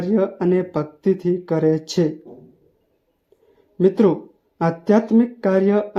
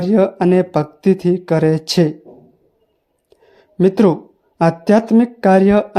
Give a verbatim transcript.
કાર્ય અને ભક્તિથી કરે છે. મિત્રો, આધ્યાત્મિક કાર્ય